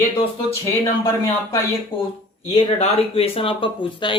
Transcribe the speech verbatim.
ये दोस्तों छह नंबर में आपका ये ये रडार इक्वेशन आपका पूछता है